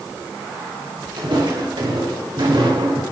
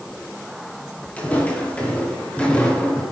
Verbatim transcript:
(no speech)